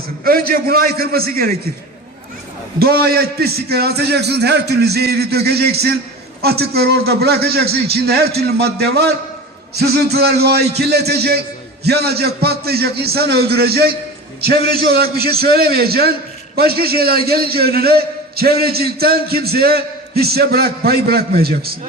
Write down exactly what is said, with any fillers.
Önce buna aykırması gerekir. Doğaya pislikleri atacaksın, her türlü zehri dökeceksin, atıkları orada bırakacaksın, içinde her türlü madde var. Sızıntılar doğayı kirletecek, yanacak, patlayacak, insanı öldürecek. Çevreci olarak bir şey söylemeyeceksin. Başka şeyler gelince önüne çevrecilikten kimseye hisse bırak, pay bırakmayacaksın.